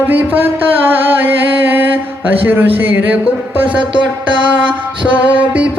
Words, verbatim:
Bipataye ashru sire kuppa satwatta so